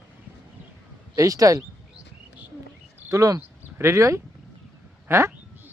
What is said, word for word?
এই style তুলুম ready হই হ্যাঁ